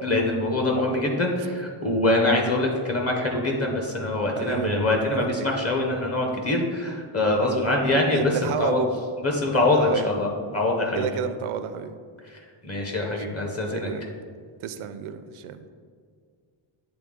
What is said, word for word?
لان الموضوع ده مهم جدا. وانا عايز اقول لك الكلام معاك حلو جدا، بس أنا وقتنا وقتنا ما بيسمحش قوي ان احنا نقعد كتير. آه، غصب عني يعني، اكيد بس بنحاول متعوض. اه. بس متعوضه ان شاء الله، بنحاول. متعوضه يا كده كده حبيبي. متعوض يا حبيبي. ماشي يا ماشي. حبيبي، استاذنك. حبيبي. تسلم يا جورج.